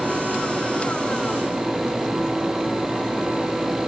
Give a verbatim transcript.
(no speech)